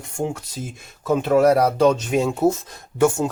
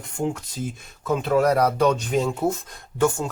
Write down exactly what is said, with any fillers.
funkcji kontrolera do dźwięków, do funkcji